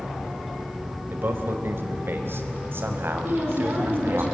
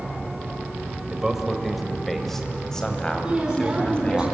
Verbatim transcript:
They both look into the face, and somehow, feel connected.